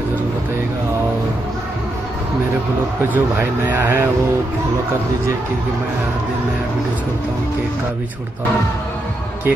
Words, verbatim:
ज़रूर बताइएगा। और मेरे ब्लॉग पे जो भाई नया है वो फॉलो कर लीजिए, क्योंकि मैं हर दिन नया वीडियो छोड़ता हूँ, केक का भी छोड़ता हूँ।